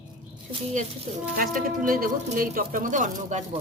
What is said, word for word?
শুকিয়ে গেছে তো গাছটাকে তুলে দেবো, তুলে এই টবটার মধ্যে অন্য গাছ বড়